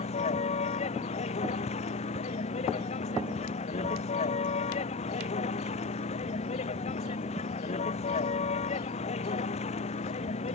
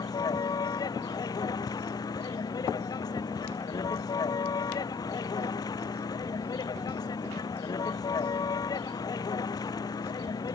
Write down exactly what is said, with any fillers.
(no speech)